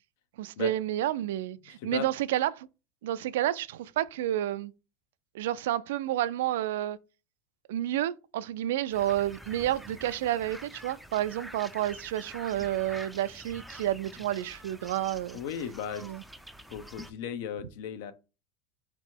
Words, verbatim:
Bah, Considéré meilleur, mais je sais mais pas, dans ces cas-là p dans ces cas-là, tu trouves pas que, hem, genre, c'est un peu moralement, heu, «mieux» entre guillemets, genre, heu, meilleur de cacher la vérité, tu vois? Par exemple, par rapport à la situation, heu, de la fille qui, admettons, a les cheveux gras, heu, oui, bah, heu faut faut delay, heu, delay la